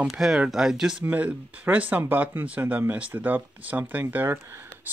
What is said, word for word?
Compared, I just pressed some buttons and I messed it up, something there.